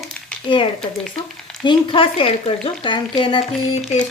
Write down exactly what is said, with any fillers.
એ add કરી દઈશું. હિંગ ખાસ એડ કરજો કારણ કે એનાથી ટેસ્ટ